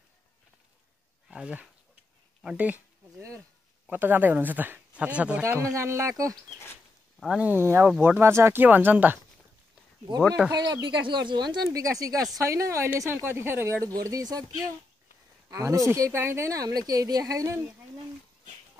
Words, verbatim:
आज आन्टी हजुर कता जाँदै हुनुहुन्छ त साथै साथै भोटमा जान लागेको अनि अब भोटमा चाहिँ के भन्छन् त भोट खै विकास गर्छु भन्छन् विकास विकास छैन अहिलेसम्म कतिखेर भेट भोट दिइसक्यो हाम्रो केही पाइदैन हामीले केही देखाइनन्